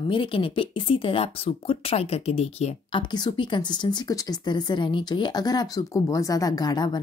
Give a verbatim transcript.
मेरे कहने पे इसी तरह आप सूप को ट्राई करके देखिए। आपकी सूप की कंसिस्टेंसी कुछ इस तरह से रहनी चाहिए। अगर आप सूप को बहुत ज्यादा गाढ़ा